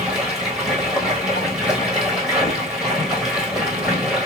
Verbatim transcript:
(no speech)